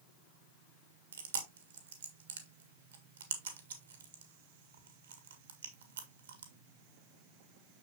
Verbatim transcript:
(no speech)